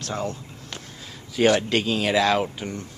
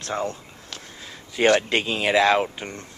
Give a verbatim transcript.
I'll see about digging it out and